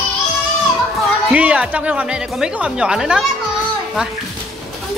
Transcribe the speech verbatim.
Nghi à, trong cái hòm này, này có mấy cái hòm nhỏ nữa đó. Hả?